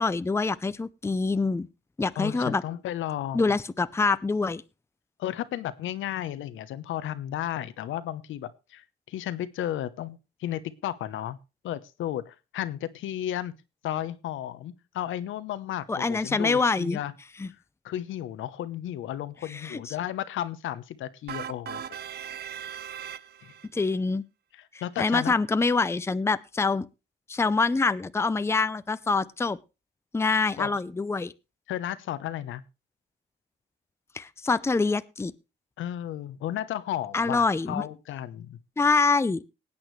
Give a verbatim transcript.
ร่อยด้วยอยากให้เธอกิน อยากเอให้อเธอฉันแบบต้องไปลองดูแลสุขภาพด้วยเออถ้าเป็นแบบง่ายๆอะไรอย่างเงี้ยฉันพอทำได้แต่ว่าบางทีแบบที่ฉันไปเจอต้องที่ในติ๊กต็อกอะเนาะเปิดสูตรหั่นกระเทียมซอยหอมเอาไอ้โน่นมาหมักโอ้โอ้อันนั้นฉันดูฉันไม่ไหวเพลียคือหิวเนาะคนหิวอารมณ์คนหิวจะให้มาทำสามสิบนาทีอะโอ้จริงแล้วแต่ฉันอะ ไอ้มาทำก็ไม่ไหวฉันแบบแซลแซลมอนหั่นแล้วก็เอามาย่างแล้วก็ซอสจบง่ายอร่อยด้วยเธอราดซอสอะไรนะซอสเทอริยากิเออโอ้น่าจะหอมว่ะอร่อยเข้ากันใช่